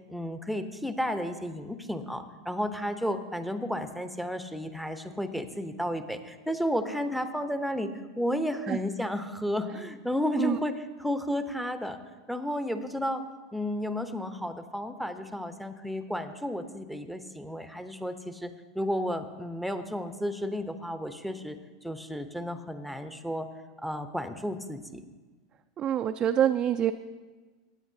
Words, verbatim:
嗯可以替代的一些饮品啊，然后他就反正不管三七二十一，他还是会给自己倒一杯。但是我看他放在那里，我也很想喝，然后我就嗯。会偷喝他的。然后也不知道，嗯，有没有什么好的方法，就是好像可以管住我自己的一个行为，还是说其实如果我，嗯，没有这种自制力的话，我确实就是真的很难说，呃，管住自己。嗯，我觉得你已经